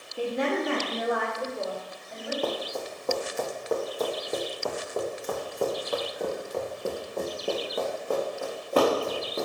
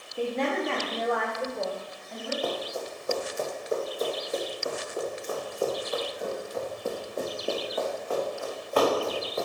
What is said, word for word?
He'd never met in real life before, and with it.